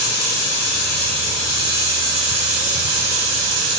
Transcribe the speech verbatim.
(no speech)